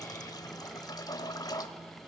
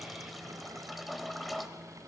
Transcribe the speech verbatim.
(no speech)